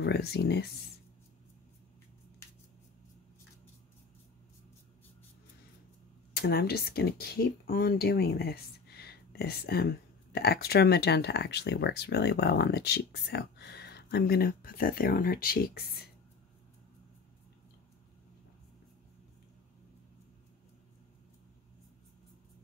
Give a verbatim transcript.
rosiness. And I'm just going to keep on doing this. This, um, the extra magenta actually works really well on the cheeks. So I'm going to put that there on her cheeks.